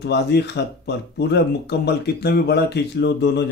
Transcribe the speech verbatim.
वादी खत पर पूरा मुकम्मल कितना भी बड़ा खींच लो दोनों